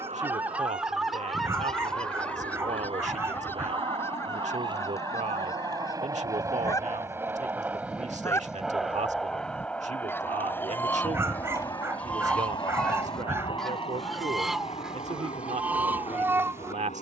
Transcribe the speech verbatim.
She will cough and beg, knock her head against the wall as she gets it out, and the children will cry. Then she will fall down and take her to the police station and to the hospital. She will die, and the children. He was young, distracted, therefore cruel, and so he could not help grieving her last